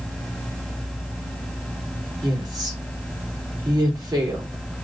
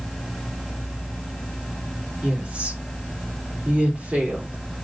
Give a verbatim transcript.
Yes, he had failed.